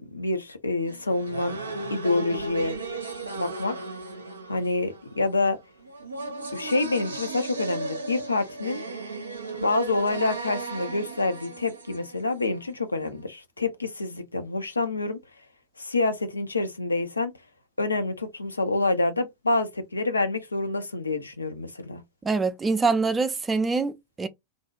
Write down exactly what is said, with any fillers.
bir e, savunulan ideolojiye bakmak. Hani ya da şey benim için mesela çok önemli. Bir partinin bazı olaylar karşısında gösterdiği tepki mesela benim için çok önemlidir. Tepkisizlikten hoşlanmıyorum. Siyasetin içerisindeysen önemli toplumsal olaylarda bazı tepkileri vermek zorundasın diye düşünüyorum mesela. Evet, insanları senin e,